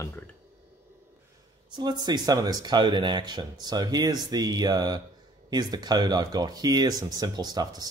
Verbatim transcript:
hundred. So let's see some of this code in action. So here's the, uh, here's the code I've got here, some simple stuff to